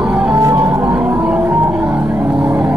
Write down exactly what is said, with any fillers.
(no speech)